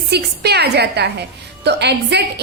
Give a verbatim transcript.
six पे आ जाता है, तो एग्जैक्ट